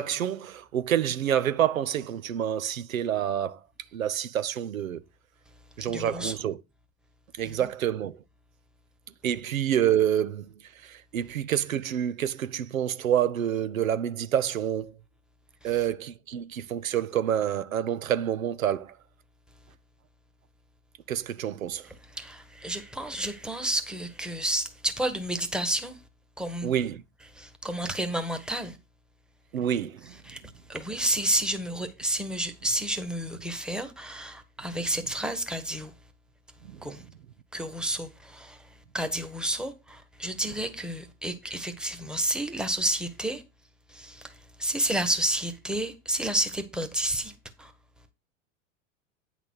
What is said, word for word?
actions auxquelles je n'y avais pas pensé quand tu m'as cité la, la citation de Jean-Jacques Rousseau. Exactement. Et puis, euh, et puis qu'est-ce que tu, qu'est-ce que tu penses, toi, de, de la méditation euh, qui, qui, qui fonctionne comme un, un entraînement mental? Qu'est-ce que tu en penses? Je pense, je pense que, que tu parles de méditation comme, Oui, comme entraînement mental. oui, Oui, si, si je me, re- si me, je- si je me réfère avec cette phrase qu'a dit Gon- que Rousseau, qu'a dit Rousseau, je dirais que e- effectivement, si la société, si c'est la société, si la société participe